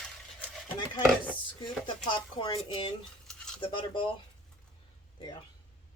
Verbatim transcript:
And I kind of scoop the popcorn in the butter bowl. There you go.